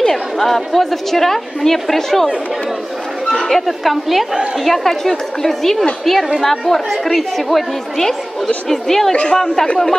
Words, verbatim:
Позавчера мне пришел этот комплект, и я хочу эксклюзивно первый набор вскрыть сегодня здесь и сделать вам такой